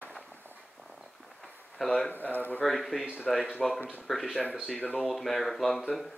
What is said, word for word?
Hello, uh, we're very pleased today to welcome to the British Embassy the Lord Mayor of London,